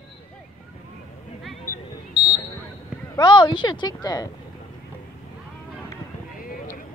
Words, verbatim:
Bro, you should take that.